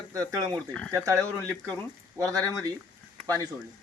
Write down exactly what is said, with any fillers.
तळ मोडते त्या तळ्यावरून लिफ्ट करून वरदाऱ्यामध्ये पाणी सोडले.